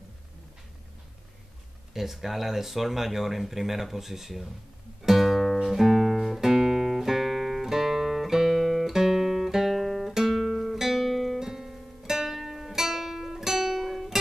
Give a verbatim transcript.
Escala de sol mayor en primera posición.